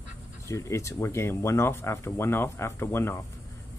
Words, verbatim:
Dude, it's we're getting one off after one off after one off.